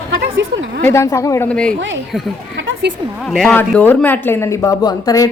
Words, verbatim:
దాని సగం ఏడు వందలు డోర్ మ్యాట్లు ఏందండి బాబు అంత రేట్